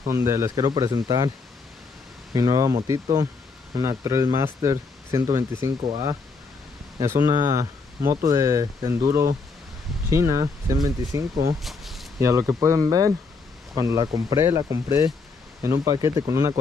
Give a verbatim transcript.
donde les quiero presentar mi nueva motito, una Trailmaster ciento veinticinco A. Es una moto de enduro china ciento veinticinco, y a lo que pueden ver, cuando la compré, la compré en un paquete con una